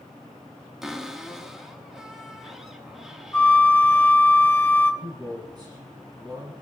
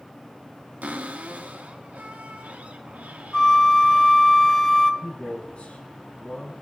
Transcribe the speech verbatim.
Two votes, one